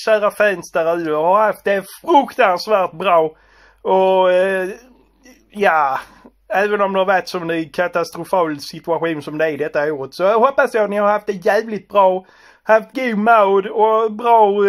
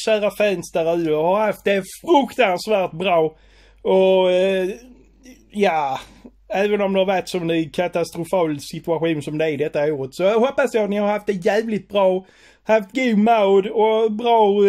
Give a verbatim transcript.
kära fans där ute har haft det fruktansvärt bra. Och eh, ja, även om det har varit som en katastrofal situation som det är detta året, så hoppas jag att ni har haft det jävligt bra. Haft god mod och bra